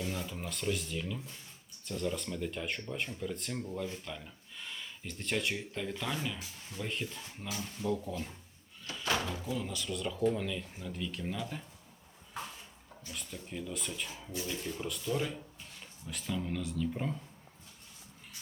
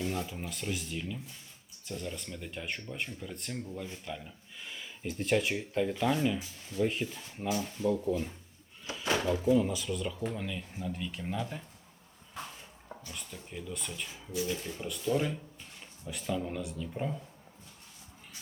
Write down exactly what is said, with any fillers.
Кімнати у нас роздільні. Це зараз ми дитячу бачимо, перед цим була вітальня. Із дитячої та вітальні вихід на балкон. Балкон у нас розрахований на дві кімнати. Ось такий досить великий просторий. Ось там у нас Дніпро.